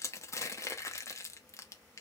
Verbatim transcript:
(no speech)